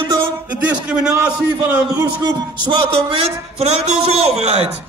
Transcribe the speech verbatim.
De discriminatie van een beroepsgroep zwart op wit vanuit onze overheid.